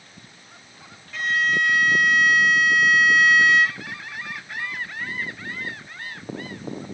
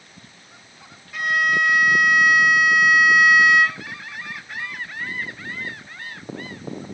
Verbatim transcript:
(no speech)